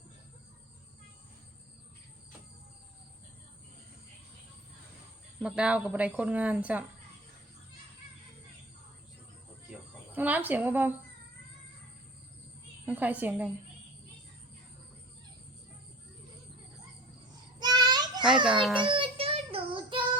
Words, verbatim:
มักดาวกับบันไดคนงานจ้ะน้องน้ำเสียงเบาๆน้องใครเสียงดังใครกัน